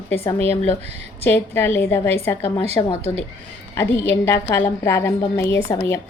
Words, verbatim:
సమయంలో చైత్ర లేదా వైశాఖ మాసం అవుతుంది. అది ఎండాకాలం ప్రారంభమయ్యే సమయం.